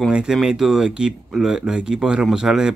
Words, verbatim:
Con este método de equipo, los equipos responsables de